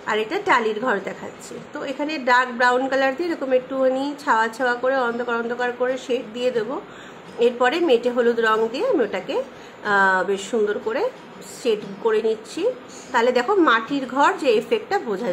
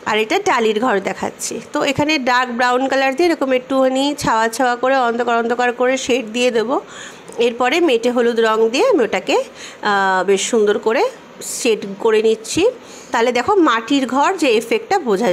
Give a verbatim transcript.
আর এটা টালির ঘর দেখাচ্ছি। তো এখানে ডার্ক ব্রাউন কালার দিয়ে এরকম একটুখানি ছাওয়া ছাওয়া করে অন্ধকার অন্ধকার করে শেড দিয়ে দেবো। এরপরে মেটে হলুদ রং দিয়ে আমি ওটাকে বেশ সুন্দর করে সেট করে নিচ্ছি। তাহলে দেখো মাটির ঘর যে এফেক্টটা বোঝা